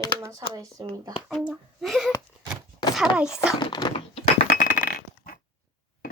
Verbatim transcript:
일만 살아있습니다. 안녕. 살아있어.